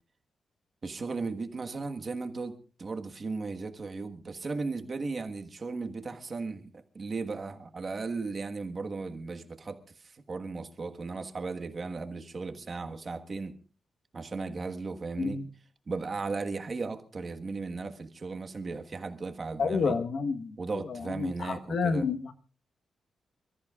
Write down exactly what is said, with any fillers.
الشغل من البيت مثلا زي ما انت قلت برضه فيه مميزات وعيوب، بس انا بالنسبه لي يعني الشغل من البيت احسن. ليه بقى؟ على الاقل يعني برضه مش بتحط في حوار المواصلات، وان انا اصحى بدري فعلا قبل الشغل بساعه او ساعتين عشان اجهز له، فاهمني؟ ببقى على اريحيه اكتر يا زميلي من ان انا في الشغل مثلا بيبقى في حد واقف على ايوه يا دماغي مان، ايوه وضغط، يا فاهم، مان هناك حرفيا. وكده.